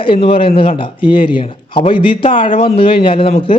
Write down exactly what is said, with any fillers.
എന്ന് പറയുന്നത് കണ്ട ഈ ഏരിയ ആണ്. അപ്പോൾ ഇതിൽ താഴെ വന്നു കഴിഞ്ഞാൽ നമുക്ക്